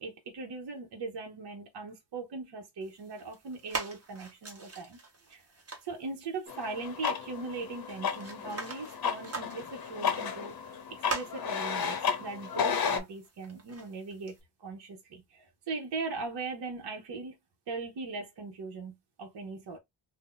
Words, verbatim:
It, it reduces resentment, unspoken frustration that often erode connection over time. So instead of silently accumulating tension, boundaries turn implicit truth into explicit agreements that both parties can, you know, navigate consciously. So if they are aware, then I feel there will be less confusion of any sort.